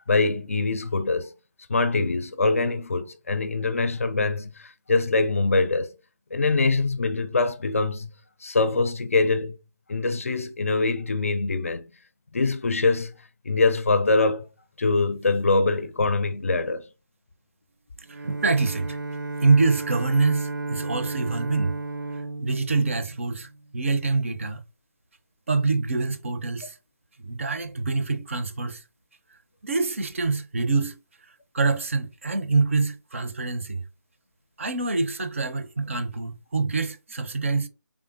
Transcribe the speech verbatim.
by E V scooters, smart T Vs, organic foods, and international brands just like Mumbai does. When a nation's middle class becomes sophisticated, industries innovate to meet demand. This pushes India further up to the global economic ladder. Rightly said. India's governance is also evolving. Digital dashboards, real time data, public grievance portals, direct benefit transfers. These systems reduce corruption and increase transparency. I know a rickshaw driver in Kanpur who gets subsidized